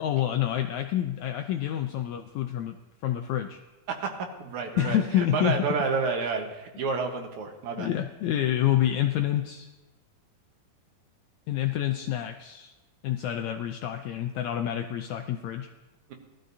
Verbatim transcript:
Oh well, no, I, I can I, I can give him some of the food from the, from the fridge. right, right. My bad, my bad, my bad, my bad. You are helping the poor. My bad. Yeah, it will be infinite, an infinite snacks inside of that restocking, that automatic restocking fridge.